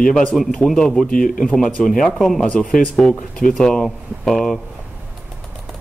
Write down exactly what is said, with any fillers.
jeweils unten drunter, wo die Informationen herkommen, also Facebook, Twitter, äh,